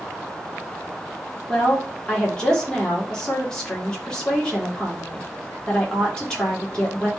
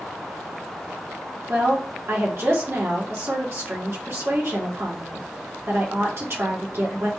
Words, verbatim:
Well, I have just now a sort of strange persuasion upon me that I ought to try to get what